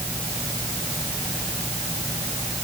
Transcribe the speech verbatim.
(no speech)